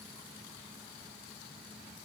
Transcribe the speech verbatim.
(no speech)